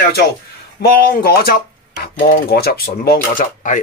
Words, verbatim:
又做芒果汁，芒果汁純芒果汁係。